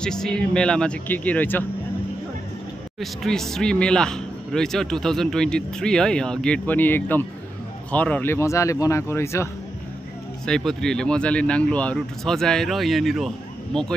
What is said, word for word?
श्री मेलामा चाहिँ के के रहेछ श्री श्री मेला रहेछ टु थाउजन्ड ट्वेन्टी थ्री है। गेट पनि एकदम खरहरूले मजाले बनाएको रहेछ। सयपत्रीहरूले मजाले नाङ्लोहरू सजाएर यहाँनिर मकै